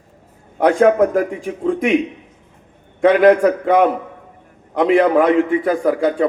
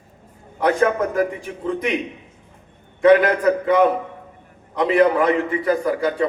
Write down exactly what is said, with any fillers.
अशा पद्धतीची कृती करण्याचं काम आम्ही या महायुतीच्या सरकारच्या